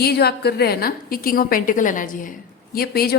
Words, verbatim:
ये जो आप कर रहे हैं ना, ये किंग ऑफ पेंटिकल एनर्जी है। ये पेज